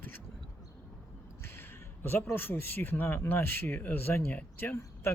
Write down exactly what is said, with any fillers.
Запрошую всіх на наші заняття.